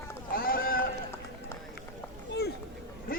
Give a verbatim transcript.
और